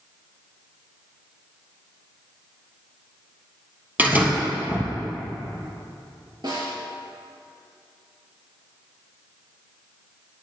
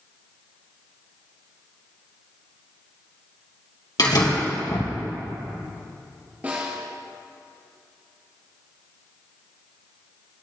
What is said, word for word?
(no speech)